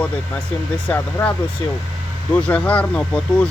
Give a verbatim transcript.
Виходить на сімдесят градусів. Дуже гарно, потужно.